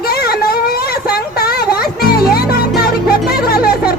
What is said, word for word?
ಸಂಕಟ ವಾಸನೆ ಏನು ಅಂತ ಅವ್ರಿಗೆ ಗೊತ್ತಾಗಲ್ಲ ಸರ್.